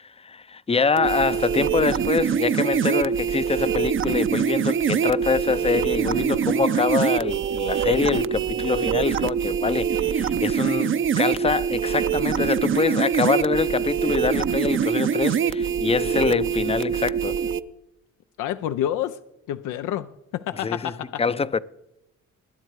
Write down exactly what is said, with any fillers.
Ya hasta tiempo después, ya que me entero de que existe esa película y voy viendo qué trata esa serie y voy viendo cómo acaba el la serie, el capítulo final, es como que vale, es un calza exactamente, o sea, tú puedes acabar de ver el capítulo y darle play al episodio tres y es el final exacto. Ay, por Dios, qué perro. Sí, sí, sí, calza, pero